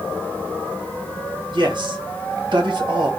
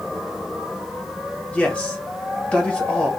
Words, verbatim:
Yes, that is all.